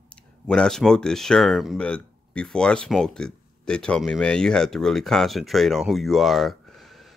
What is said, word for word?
when I smoked this Sherm, but before I smoked it, they told me, man, you have to really concentrate on who you are